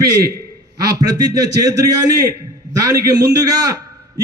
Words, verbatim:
చెప్పి ఆ ప్రతిజ్ఞ చేతురు కానీ దానికి ముందుగా